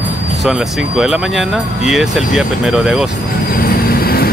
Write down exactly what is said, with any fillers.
Son las cinco de la mañana y es el día primero de agosto.